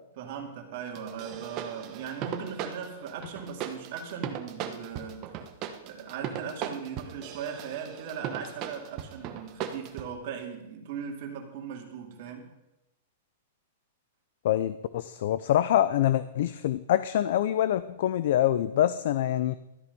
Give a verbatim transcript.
فهمتك، ايوه. آه، يعني ممكن نخليها في اكشن، بس مش اكشن ب- عادة الاكشن يروح شويه خيال كده. لا، انا عايز حاجه اكشن خفيف كده واقعي، طول الفيلم بكون مشدود، فاهم؟ طيب بص، هو بصراحة أنا ماليش في الأكشن قوي ولا الكوميدي قوي، بس أنا يعني